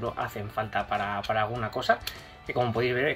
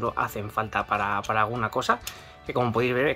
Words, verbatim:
hacen falta para, para alguna cosa, que como podéis ver